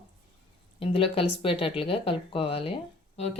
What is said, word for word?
ఇందులో కలిసిపోయేటట్లుగా కలుపుకోవాలి. ఓకే,